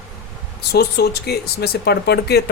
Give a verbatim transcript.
सोच सोच के इसमें से पढ़ पढ़ के